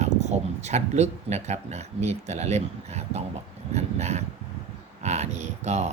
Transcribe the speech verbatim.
คมชัดลึกนะครับนะมีแต่ละเล่มนะต้องบอกนั้นนะอ่านี่ก็